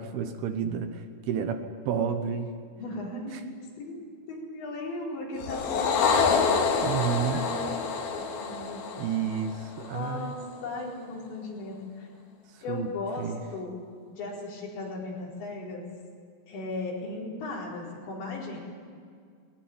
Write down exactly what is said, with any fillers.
foi escolhida, que ele era pobre. Sim, sim, eu lembro que ele estava. Uhum. Isso. Nossa, ai, que constrangimento. Eu Super. gosto de assistir Casamento às Cegas, é, em par, assim, com mais gente.